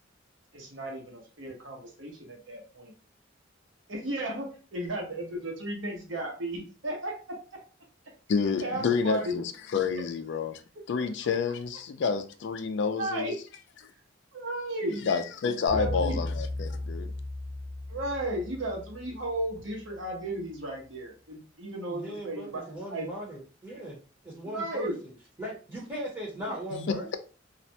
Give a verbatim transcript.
it's not even a fair conversation at that point. Yeah, exactly. The, the three Knicks got me. Dude, That's three Knicks funny. is crazy, bro. Three chins, you got three noses. Right. Right. You got six eyeballs on that thing, dude. Right, you got three whole different identities right there. Even though it's, yeah, but it's one like, body. Yeah, it's one right. person. Like you can't say it's not one person.